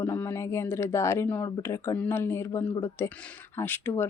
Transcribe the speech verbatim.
ನಮ್ಮ ಮನೆಗೆ ಅಂದರೆ ದಾರಿ ನೋಡಿಬಿಟ್ರೆ ಕಣ್ಣಲ್ಲಿ ನೀರು ಬಂದುಬಿಡುತ್ತೆ. ಅಷ್ಟು